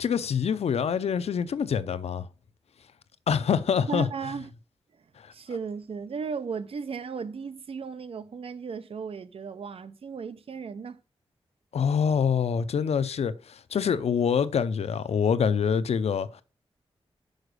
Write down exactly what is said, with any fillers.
这个洗衣服原来这件事情这么简单吗？啊，是的，是的，就是我之前我第一次用那个烘干机的时候，我也觉得哇，惊为天人呢。哦，真的是，就是我感觉啊，我感觉这个